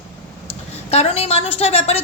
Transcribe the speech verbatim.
কারণ এই মানুষটার ব্যাপারে